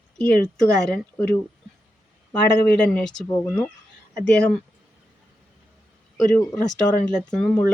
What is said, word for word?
ഈ എഴുത്തുകാരൻ ഒരു വാടക വീട് അന്വേഷിച്ച് പോകുന്നു. അദ്ദേഹം ഒരു റെസ്റ്റോറൻറ്റിലെത്തുന്നു. മുള്ള